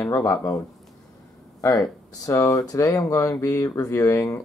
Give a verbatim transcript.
in robot mode. Alright, so today I'm going to be reviewing